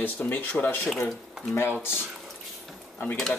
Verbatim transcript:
is to make sure that sugar melts and we get that